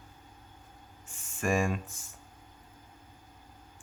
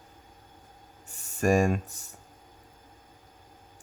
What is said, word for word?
since